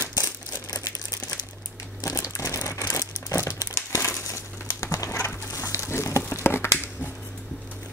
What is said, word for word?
(no speech)